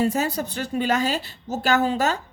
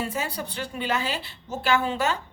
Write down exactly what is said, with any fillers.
enzyme substitute मिला है वो क्या होगा,